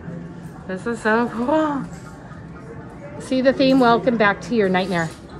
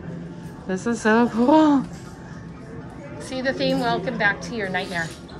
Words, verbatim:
This is so cool. See the theme? Welcome back to your nightmare.